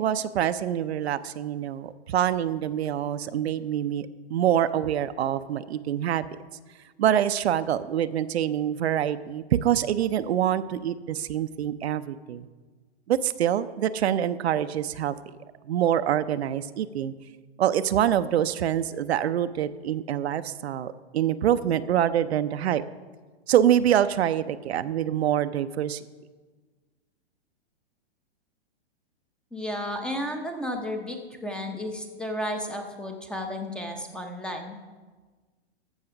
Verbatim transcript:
was surprisingly relaxing, you know. Planning the meals made me me more aware of my eating habits. But I struggled with maintaining variety because I didn't want to eat the same thing every day. But still, the trend encourages healthier, more organized eating. Well, it's one of those trends that are rooted in a lifestyle, in improvement rather than the hype. So maybe I'll try it again with more diversity. Yeah, and another big trend is the rise of food challenges online.